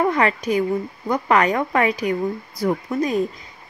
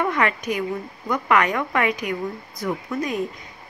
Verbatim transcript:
हात ठेवून व पायावर पाय ठेवून झोपू नये.